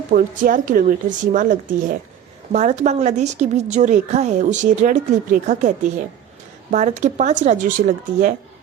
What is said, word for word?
Point चार kilometre सीमा लगती है। भारत बांग्लादेश के बीच जो रेखा है उसे रेड क्लिफ रेखा कहते हैं। भारत के पांच राज्यों से लगती है।